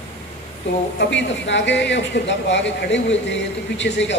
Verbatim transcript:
तो अभी दफना के या उसको दबा के खड़े हुए थे, तो पीछे से क्या